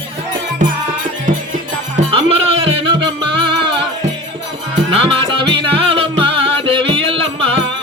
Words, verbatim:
అమ్మరో రేణుకమ్మ నా మాట వినావమ్మ దేవి ఎల్లమ్మ